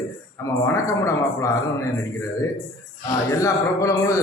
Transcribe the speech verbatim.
நம்ம வணக்கமுடா மாப்பிள்ளை அருண் நடிக்கிறாரு. எல்லா பிரபலங்களும்